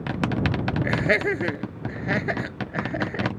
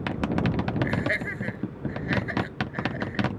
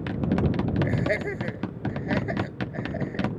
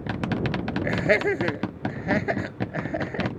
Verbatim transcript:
(no speech)